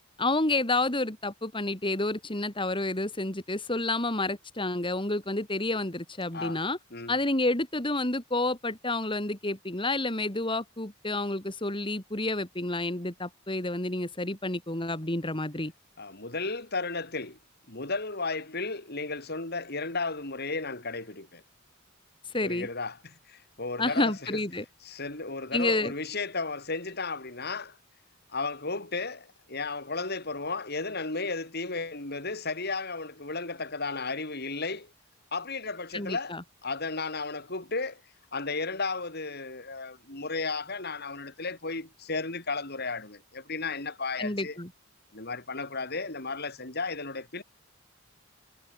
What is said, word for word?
அவங்க ஏதாவது ஒரு தப்பு பண்ணிட்டு, ஏதோ ஒரு சின்ன தவறோ ஏதோ செஞ்சுட்டு, சொல்லாம மறைச்சுட்டாங்க. உங்களுக்கு வந்து தெரிய வந்துருச்சு ஆ. அப்டின்னா, ம். அத நீங்க எடுத்ததும் வந்து கோவப்பட்டு அவங்கள வந்து கேட்பீங்களா? இல்ல மெதுவா கூப்ட்டு அவங்களுக்கு சொல்லி புரிய வைப்பீங்களா? "இது தப்பு. இத வந்து நீங்க சரி பண்ணிக்கோங்க" அப்டின்ற மாதிரி. அ முதல் தருணத்தில், முதல் வாய்ப்பில் நீங்கள் சொன்ன இரண்டாவது முறையை நான் கடைபிடிப்பேன். சரி. புரிகிறதா? இப்போ ஒரு தடவ செ புரியுது. சென்று ஒரு நீங்க தடவ ஒரு விஷயத்த அவன் செஞ்சுட்டான் அப்டின்னா, அவன் கூப்ட்டு ஏன் அவன் குழந்தை பருவம். எது நன்மை, எது தீமை என்பது சரியாக அவனுக்கு விளங்கத்தக்கதான அறிவு இல்லை. அப்டின்ற பட்சத்தில, கண்டிப்பா. அத நான் அவன கூப்ட்டு, அந்த இரண்டாவது அ முறையாக நான் அவனிடத்திலே போய் சேர்ந்து கலந்துரையாடுவேன். எப்டின்னா, "என்னப்பா ஆயாச்சு? கண்டிப்பா. இந்த மாரி பண்ணக்கூடாது. இந்த மாரிலாம் செஞ்சா இதனுடைய பின்"